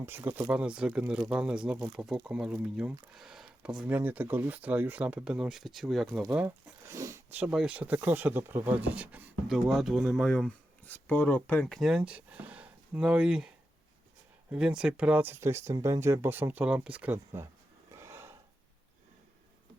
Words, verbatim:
Przygotowane, zregenerowane z nową powłoką aluminium. Po wymianie tego lustra już lampy będą świeciły jak nowe. Trzeba jeszcze te klosze doprowadzić do ładu. One mają sporo pęknięć. No i więcej pracy tutaj z tym będzie, bo są to lampy skrętne.